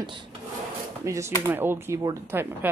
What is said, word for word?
Let me just use my old keyboard to type my password.